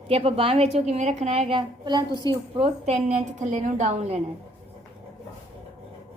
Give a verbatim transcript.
ਤੇ ਆਪਾਂ ਬਾਂਹ ਵਿੱਚੋਂ ਕਿਵੇਂ ਰੱਖਣਾ ਹੈਗਾ, ਪਹਿਲਾਂ ਤੁਸੀਂ ਉੱਪਰੋਂ ਤਿੰਨ ਇੰਚ ਥੱਲੇ ਨੂੰ ਡਾਊਨ ਲੈਣਾ।